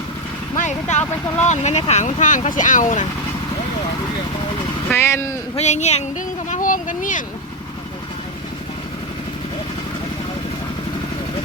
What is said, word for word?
ไม่เขาจะเอาไปสลอนไม่ในขางทางเขาจะเอาน่ะแทนพยายเงียงดึงเขามาโฮมกันเมี่ยง